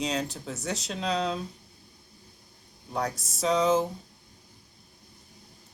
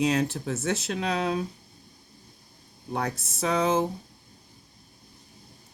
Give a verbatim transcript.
and to position them like so.